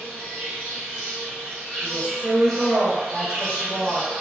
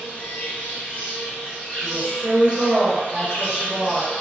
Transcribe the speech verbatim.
Yes, here we go. That's what you want.